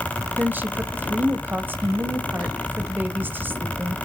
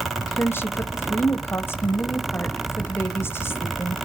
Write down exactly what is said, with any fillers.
whom she put with many cots and many apart for the babies to sleep in.